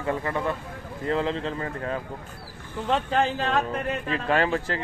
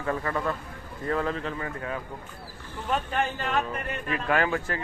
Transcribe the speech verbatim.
कल खड़ा था, ये वाला भी कल मैंने दिखाया आपको। तो ये गाय बच्चे